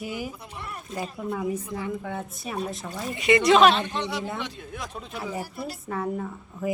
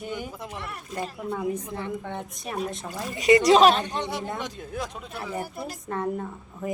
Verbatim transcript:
দেখো মামি স্নান করাচ্ছে, আমরা সবাই দিলাম। দেখো স্নান হয়ে